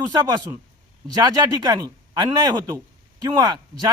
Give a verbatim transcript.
दिवसापासून ज्या ज्या ठिकाणी अन्याय होतो किंवा ज्या